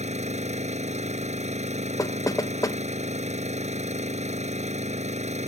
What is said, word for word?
(no speech)